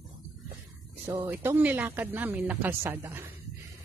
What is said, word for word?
So, itong nilakad namin na kalsada,